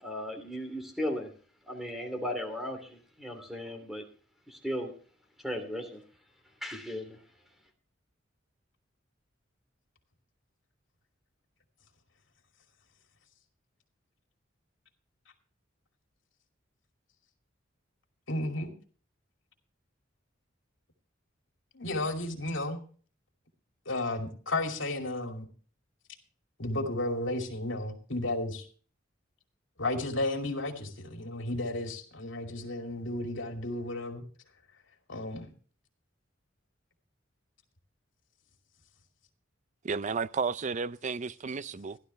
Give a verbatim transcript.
uh, you you stealing. I mean, ain't nobody around you. You know what I'm saying? But you still transgressing. You feel me? Mm-hmm. You know, he's you know, uh, Christ saying um the book of Revelation, you know, he that is righteous, let him be righteous still. You know, he that is unrighteous, let him do what he got to do, whatever. Um, Yeah, man, like Paul said, everything is permissible.